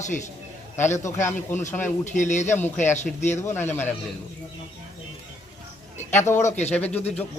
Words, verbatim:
আসিস তাহলে তোকে আমি কোনো সময় উঠিয়ে নিয়ে যা মুখে অ্যাসিড দিয়ে দেবো নাহলে মেরে ফেলে দেবো। এত বড় কেস। এবার যদি